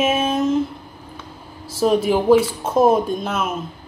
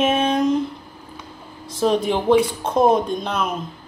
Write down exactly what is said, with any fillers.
So the owo is called the noun.